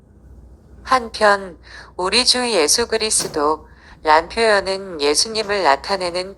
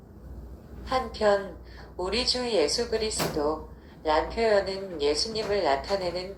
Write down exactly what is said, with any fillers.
한편 우리 주 예수 그리스도 란 표현은 예수님을 나타내는